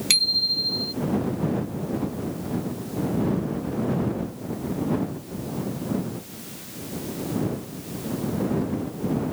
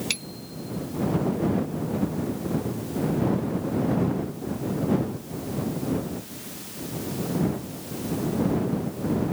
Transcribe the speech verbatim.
(no speech)